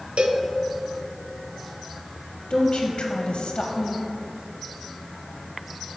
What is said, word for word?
Don't you try to stop me.